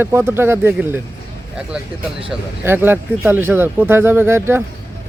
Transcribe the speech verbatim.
কত টাকা দিয়ে কিনলেন? এক লাখ তেতাল্লিশ হাজার। এক লাখ তেতাল্লিশ হাজার। কোথায় যাবে গাড়িটা?